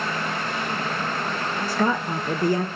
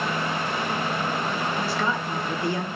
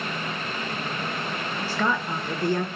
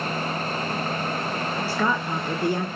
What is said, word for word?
Scott offered the young